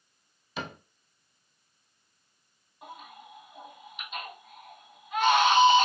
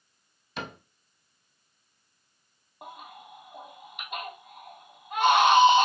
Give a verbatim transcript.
(no speech)